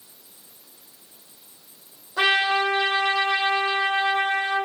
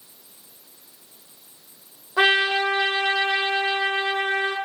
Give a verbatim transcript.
(no speech)